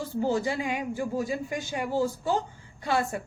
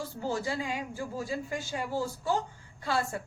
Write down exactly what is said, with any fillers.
उस भोजन है, जो भोजन फिश है, वो उसको खा सकता